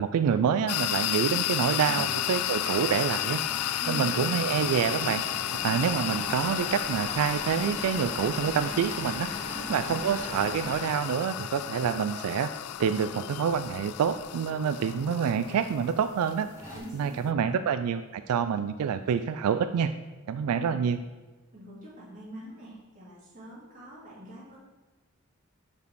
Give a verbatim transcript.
Một cái người mới á, mình lại nghĩ đến cái nỗi đau của cái người cũ để lại á, nên mình cũng hay e dè lắm bạn. À, nếu mà mình có cái cách mà thay thế cái người cũ trong cái tâm trí của mình á, là không có sợ cái nỗi đau nữa, thì có thể là mình sẽ tìm được một cái mối quan hệ tốt, nó nó tìm mối quan hệ khác mà nó tốt hơn đó. Hôm nay cảm ơn bạn rất là nhiều đã cho mình những cái lời khuyên rất là hữu ích nha. Cảm ơn bạn rất là nhiều. Mình cũng chúc bạn may mắn nè, chào bạn sớm có bạn gái mới.